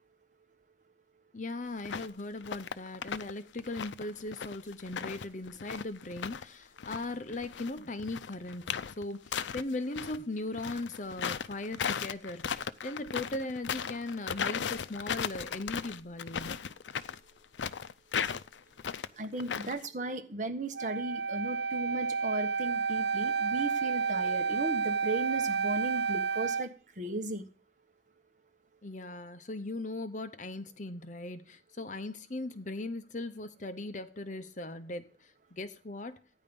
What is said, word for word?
Yeah, I have heard about that. And the electrical impulses also generated inside the brain are like you know tiny currents. So when millions of neurons uh, fire together, then the total energy can uh, make a small uh, L E D bulb. I think that's why when we study you know too much or think deeply, we feel tired. You know, the brain is burning glucose like crazy. Yeah, so you know about Einstein, right? So Einstein's brain itself was studied after his uh, death. Guess what?